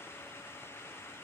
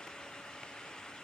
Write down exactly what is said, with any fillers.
(no speech)